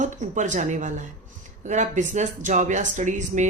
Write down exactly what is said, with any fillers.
बहुत ऊपर जाने वाला है। अगर आप बिजनेस, जॉब या स्टडीज़ में